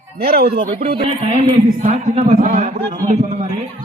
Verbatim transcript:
நேரா ஊத்து பாப்பா, இப்படி ஊத்து. டைம் வேஸ்ட் ஸ்டார்ட் சின்ன பசங்க அப்படி சொன்ன மாதிரி